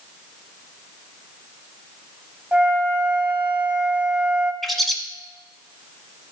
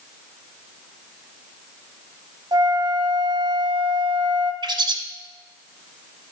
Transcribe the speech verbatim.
(no speech)